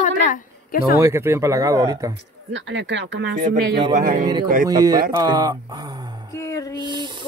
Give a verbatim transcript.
No, es que estoy empalagado ahorita. No, le creo que más y medio. Qué rico.